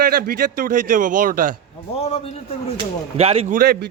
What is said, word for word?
এটা বিটের তে উঠাইতে হবে বড়টা বড় বিটের তে উঠাইতে হবে গাড়ি ঘুরে